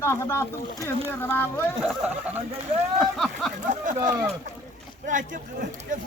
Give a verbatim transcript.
Đó cái đó tụt tiền như là bao ấy. Rồi. Ai chấp